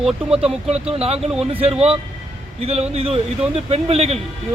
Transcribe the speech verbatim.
ஒட்டுமொத்த முக்குளத்தோடு நாங்களும் ஒன்று சேருவோம். இதில் வந்து இது இது வந்து பெண் பிள்ளைகள்